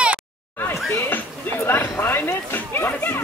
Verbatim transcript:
Hi kids, do you like primates? Want to see